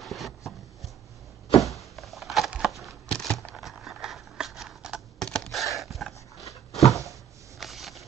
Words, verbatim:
(no speech)